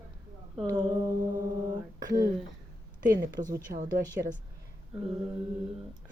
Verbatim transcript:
К. Ти не прозвучало. Давай ще раз.